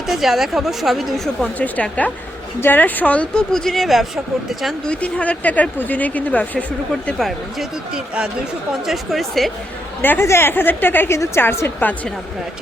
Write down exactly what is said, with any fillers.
যা দেখাবো সবই দুইশো পঞ্চাশ টাকা। যারা স্বল্প পুঁজি নিয়ে ব্যবসা করতে চান, দুই তিন হাজার টাকার পুঁজি নিয়ে কিন্তু ব্যবসা শুরু করতে পারবেন। যেহেতু দুইশো পঞ্চাশ করে সেট, দেখা যায় এক হাজার টাকায় কিন্তু চার সেট পাচ্ছেন আপনারা।